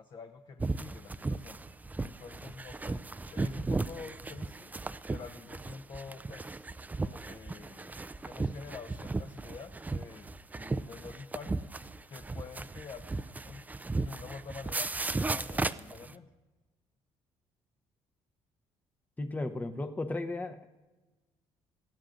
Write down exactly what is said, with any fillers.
hacer algo que mitigue la situación. Entonces, no, el tiempo, al mismo tiempo, como que hemos generado ciertas ideas de, de los impactos que pueden crear de una u otra manera. Sí, claro, por ejemplo, otra idea